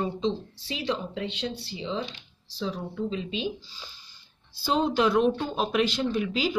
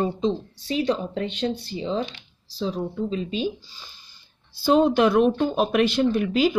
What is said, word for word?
rho two. See the operations here. So rho two will be, so the rho two operation will be